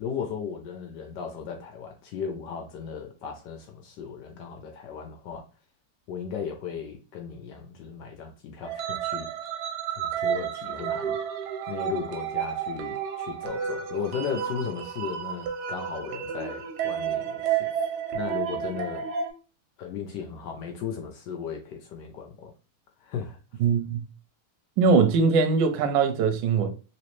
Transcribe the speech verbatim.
如果说我的人到时候在台湾，七月五号真的发生了什么事，我人刚好在台湾的话，我应该也会跟你一样，就是买一张机票去土耳其或哪里内陆国家去去走走。如果真的出什么事了，那刚好我人在外面也是。那如果真的呃运气很好，没出什么事，我也可以顺便观光。嗯，因为我今天又看到一则新闻，